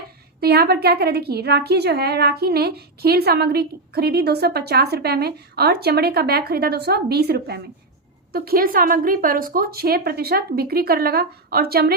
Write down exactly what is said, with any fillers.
तो यहाँ पर क्या करे, देखिए राखी जो है, राखी ने खेल सामग्री खरीदी दो सौ पचास रुपये में और चमड़े का बैग खरीदा दो सौ बीस रुपये में। तो खेल सामग्री पर उसको छः प्रतिशत बिक्री कर लगा और चमड़े